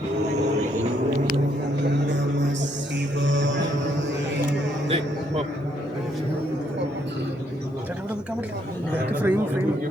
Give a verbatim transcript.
frame frame